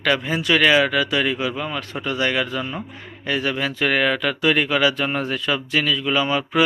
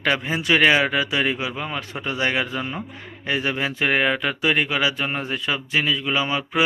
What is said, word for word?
একটা ভেঞ্চুর এয়ারটা তৈরি করব আমার ছোট জায়গার জন্য। এই যে ভেঞ্চুর এয়ারটা তৈরি করার জন্য যে সব জিনিসগুলো আমার